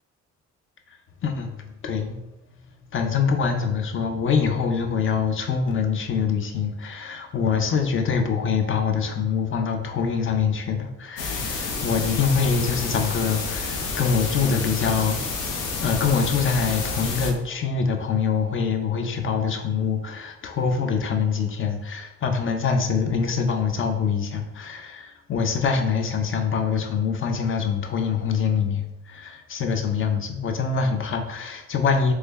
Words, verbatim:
嗯，对，反正不管怎么说，我以后如果要出门去旅行，我是绝对不会把我的宠物放到托运上面去的。我一定会就是找个跟我住的比较，呃，跟我住在同一个区域的朋友，我会我会去把我的宠物托付给他们几天，让他们暂时临时帮我照顾一下。我实在很难想象把我的宠物放进那种托运空间里面是个什么样子，我真的很怕，就万一